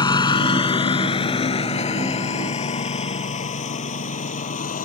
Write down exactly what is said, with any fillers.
(no speech)